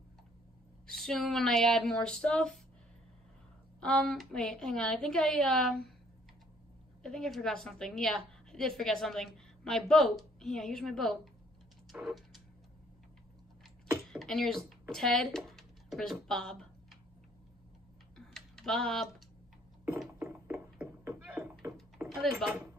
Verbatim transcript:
soon when I add more stuff. Um, wait, hang on. I think I, uh, I think I forgot something. Yeah, I did forget something. My boat. Yeah, here's my boat. And here's Ted. Where's Bob? Bob. Oh, there's Bob.